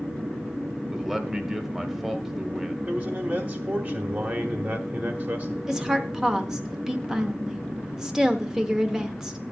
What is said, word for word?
but let me give my fault to the wind. There was an immense fortune lying in that inaccessible. His heart paused, it beat violently. Still the figure advanced.